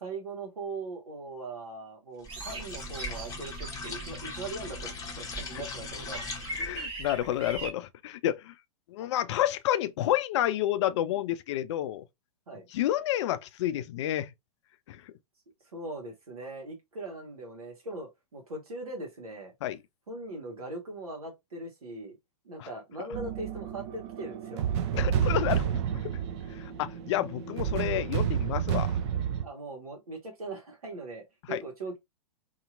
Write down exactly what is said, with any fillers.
最後の方は、もう、ファンの方も空いてる時って、いきなりなんだったら、感じになってましたけど。なるほど、なるほど。いや、まあ、確かに濃い内容だと思うんですけれど、はい、じゅうねんはきついですね。そうですね。いくらなんでもね、しかも、もう途中でですね、はい、本人の画力も上がってるし、なんか、漫画のテイストも変わってきてるんですよ。なるほど、なるほど。あ、じゃあ僕もそれ読んでみますわ。あ、もう、もうめちゃくちゃ長いので、はい、結構長